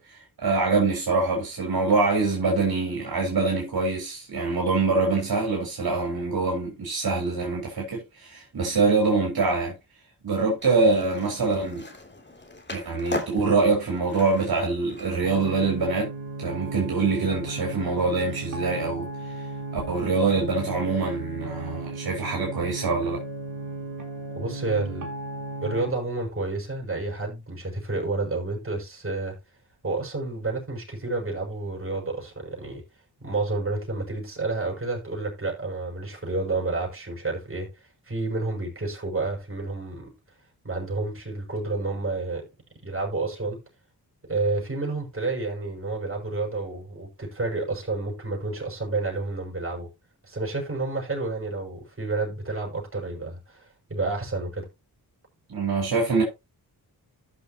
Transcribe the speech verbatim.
آه، عجبني الصراحة، بس الموضوع عايز بدني عايز بدني كويس. يعني الموضوع من بره يبان سهل، بس لا، هو من جوه مش سهل زي ما انت فاكر. بس هي رياضة ممتعة يعني. جربت آه، مثلا يعني تقول رأيك في الموضوع بتاع ال- الرياضة ده للبنات؟ ممكن تقول لي كده انت شايف الموضوع ده يمشي ازاي، او او الرياضة للبنات عموما آه، شايفها حاجة كويسة ولا لا؟ بص، هي ال- الرياضة عموما كويسة لأي حد، مش هتفرق ولد أو بنت. بس آه، هو أصلا بنات مش كتيرة بيلعبوا رياضة أصلا يعني. معظم البنات لما تيجي تسألها أو كده هتقول لك لأ، ما- ماليش في الرياضة، ما بلعبش، مش عارف إيه. في منهم بيتكسفوا بقى، في منهم ما عندهمش القدرة إن هم يلعبوا أصلا. آه، في منهم تلاقي يعني إن هو بيلعبوا رياضة و- وبتتفاجئ أصلا، ممكن ما يكونش أصلا باين عليهم إنهم بيلعبوا. بس أنا شايف إن هم حلو يعني، لو في بنات بتلعب أكتر يبقى يبقى أحسن وكده. انا شايف ان